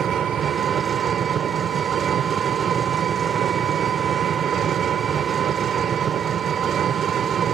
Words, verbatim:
(no speech)